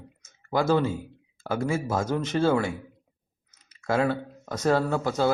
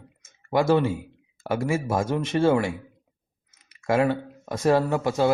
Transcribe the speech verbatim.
वा दोन्ही अग्नीत भाजून शिजवणे, कारण असे अन्न पचावयास